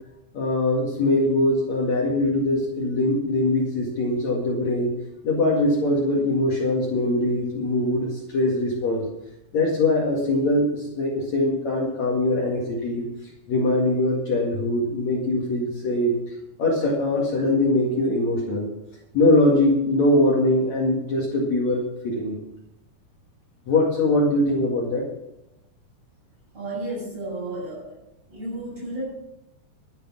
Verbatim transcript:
Uh, smell goes uh, directly to the s- lim- limbic systems of the brain, the part responsible emotions, memories, mood, stress response. That's why a single sa- scent can't calm your anxiety, remind you your childhood, make you feel safe, or, su- or suddenly make you emotional. No logic, no warning, and just a pure feeling. What so? What do you think about that? Uh, yes, uh, you choose a